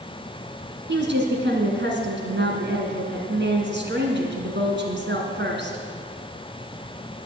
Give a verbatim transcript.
He was just becoming accustomed to the mountain etiquette that demands a stranger to divulge himself first.